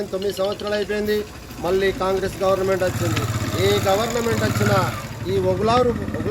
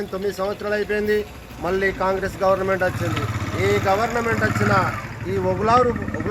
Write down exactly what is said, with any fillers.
తొమ్మిది సంవత్సరాలు అయిపోయింది. మళ్ళీ కాంగ్రెస్ గవర్నమెంట్ వచ్చింది. ఏ గవర్నమెంట్ వచ్చినా ఈ ఒగులారు